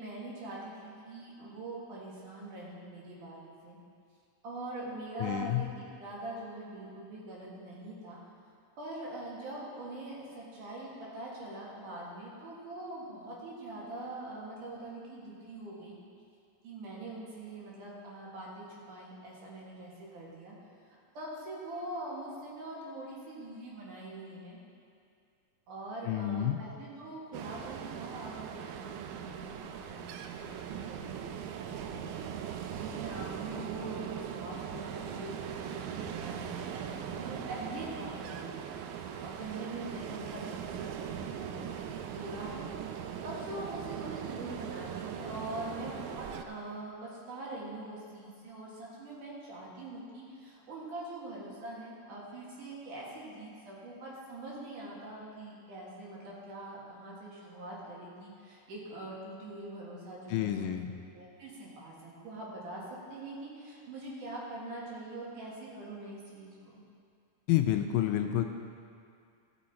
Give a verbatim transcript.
मैं नहीं चाहती थी कि वो परेशान रहें मेरी बात से। और मेरा जी। ये इरादा जो है बिल्कुल भी गलत नहीं था। पर अ, जब उन्हें सच्चाई पता चला बाद में तो वो बहुत ही ज़्यादा अ, मतलब होता है ना कि दुखी हो गई कि मैंने उनसे मतलब अ, बातें छुपाई, ऐसा मैंने कैसे कर दिया। तब से वो मुझसे ना थोड़ी-सी दूरी बनाए हुए हैं। और अ, हुँ। पहले तो खुलापन था अ, बिल्कुल जैसे मैंने उनको बताया कि मुझे अपनी परेशानी है। अपने आप को थोड़ा साफ रखना है, मुझे डर लगता है, तो पहले था मेरे लिए। और कहीं न कहीं जैसे अभी मेरा संबंध उनसे भी थोड़ा है, तब से वो मुझसे थोड़ी दूरी बना रही है और मैं बहुत अ, पछता रही हूँ उस चीज़ से। और सच में मैं चाहती हूँ कि उनका जो भरोसा है अ, फिर से कैसे जीत सकूँ, पर समझ नहीं आता कि कैसे मतलब क्या कहाँ से शुरुआत करें कि एक अ, टूटी हुई भरोसा जो है जी, उसे जी। मैं फिर से पा सकूँ। आप बता सकते हैं कि मुझे क्या करना चाहिए और कैसे करूँ मैं इस चीज़ को? जी, बिल्कुल, बिल्कुल।